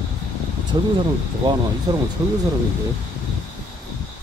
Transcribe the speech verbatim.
젊은 사람 좋아하나? 이 사람은 젊은 사람인데.